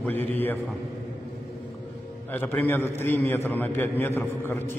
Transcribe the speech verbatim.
рельефа. Это примерно три метра на пять метров картина.